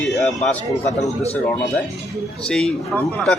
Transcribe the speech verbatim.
বাস কলকাতার উদ্দেশ্যে রওনা দেয় সেই রুটটা